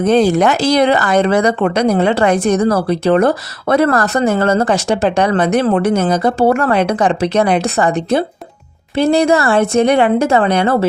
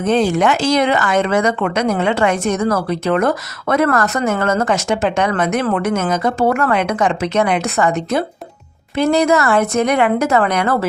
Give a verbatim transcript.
യില്ല. ഈ ഒരു ആയുർവേദ കൂട്ട് നിങ്ങൾ ട്രൈ ചെയ്ത് നോക്കിക്കോളൂ. ഒരു മാസം നിങ്ങളൊന്ന് കഷ്ടപ്പെട്ടാൽ മതി, മുടി നിങ്ങൾക്ക് പൂർണ്ണമായിട്ടും കറുപ്പിക്കാനായിട്ട് സാധിക്കും. പിന്നെ ഇത് ആഴ്ചയിൽ രണ്ട് തവണയാണ് ഉപയോഗിക്കുന്നത്.